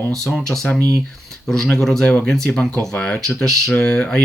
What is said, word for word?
są czasami różnego rodzaju agencje bankowe, czy też